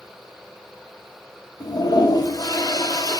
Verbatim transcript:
(no speech)